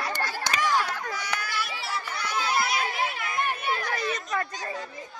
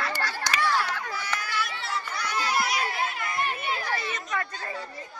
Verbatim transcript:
बच गई।